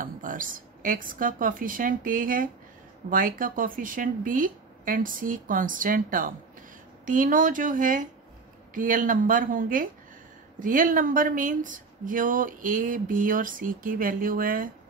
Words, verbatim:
Numbers. x का coefficient a है, y का coefficient b and c constant term. तीनों जो है रियल नंबर होंगे। रियल नंबर मीन्स जो a, b और c की वैल्यू है